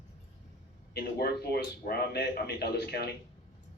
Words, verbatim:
in the workforce where I'm at, I'm in Ellis County.